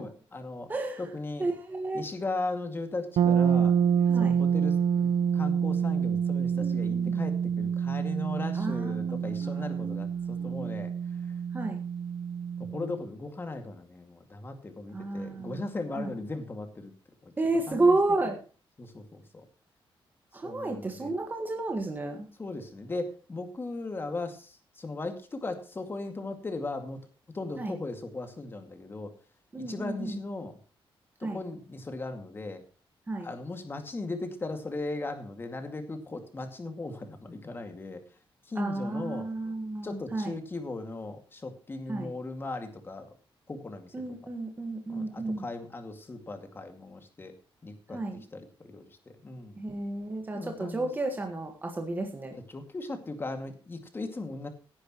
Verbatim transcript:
あの特に西側の住宅地からそのホテル観光産業に勤める人たちが行って帰ってくる帰りのラッシュとか一緒になることがあって、そうするともうね、はい、ところどころ動かないからね、もう黙ってこう見てて、ご車線もあるのに全部止まってるって。えー、すごい。そうそうそうそう。ハワイってそんな感じなんですね。そうですね。で、僕らはそのワイキキとかそこに泊まってればもうほとんど徒歩でそこは住んじゃうんだけど、はい、一番西のとこにそれがあるので、はい、あのもし街に出てきたらそれがあるので、なるべくこう街の方まであんまり行かないで、近所のちょっと中規模のショッピングモール周りとか、個々の店とか、あと買いあのスーパーで買い物して肉買ってきたりとかいろいろして、うん、へえ、じゃあちょっと上級者の遊びですね。上級者っていうか、あの行くといつも同じ